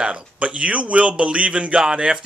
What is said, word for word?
battle. But you will believe in God after